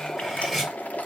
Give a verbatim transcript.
(no speech)